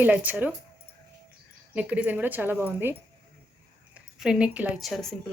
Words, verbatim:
ఇలా ఇచ్చారు. Neck design కూడా చాలా బాగుంది. ఫ్రంట్ నెక్ ఇలా ఇచ్చారు సింపుల్.